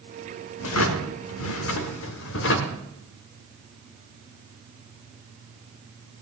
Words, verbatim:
(no speech)